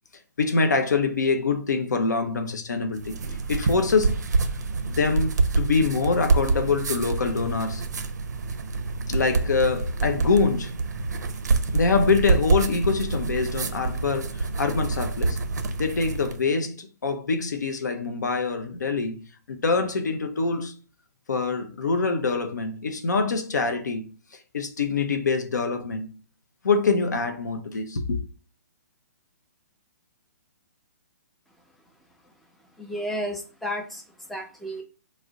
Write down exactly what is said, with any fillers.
which might actually be a good thing for long term sustainability. It forces them to be more accountable to local donors. Like uh, at Goonj, they have built a whole ecosystem based on urban, urban surplus. They take the waste of big cities like Mumbai or Delhi and turns it into tools for rural development. It's not just charity, it's dignity based development. What can you add more to this? Yes, that's exactly.